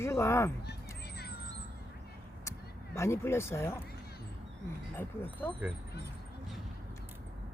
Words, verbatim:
여기가 많이 풀렸어요? 음. 음, 많이 풀렸어? 네. 음.